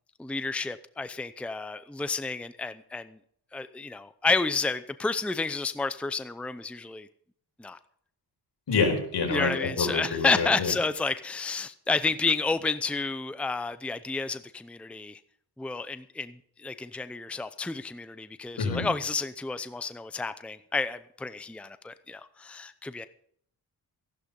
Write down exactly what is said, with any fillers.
leadership, I think, uh, listening and and and uh, you know, I always say like, the person who thinks is the smartest person in a room is usually not. Yeah, yeah, You no, know what I I, I mean? So, totally agree with that. Yeah. so it's like I think being open to uh, the ideas of the community will in, in like engender yourself to the community because they're like, oh, Mhm. he's listening to us. He wants to know what's happening. I, I'm putting a he on it, but you know, could be